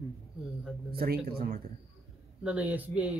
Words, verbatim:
Sir ಹೆಂಗೆ ಕೆಲಸ ಮಾಡ್ತೀರಾ? ನಾನು ಎಸ್ ಬಿ ಐ